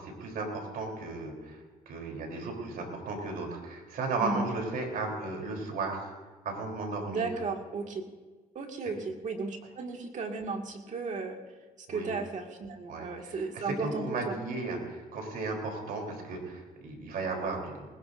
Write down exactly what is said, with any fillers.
c'est plus important que qu'il y a des jours plus importants que d'autres. Ça, normalement, Mmh. je le fais av heu, le soir, avant de m'endormir. D'accord, OK. OK, C'est OK. Oui, donc tu planifies quand même un petit peu, heu, ce que tu as à Oui, faire finalement. ouais. Ouais, ouais, c'est c'est C'est comme important pour pour toi. m'habiller, hein, quand c'est important parce qu'il il va y avoir du